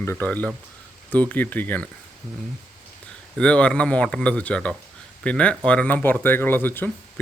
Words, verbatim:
ഉണ്ട് കേട്ടോ, എല്ലാം തൂക്കിയിട്ടിരിക്കുകയാണ്. ഇത് ഒരെണ്ണം മോട്ടറിൻ്റെ സ്വിച്ച് കേട്ടോ, പിന്നെ ഒരെണ്ണം പുറത്തേക്കുള്ള സ്വിച്ചും